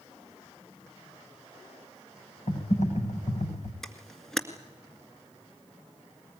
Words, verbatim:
(no speech)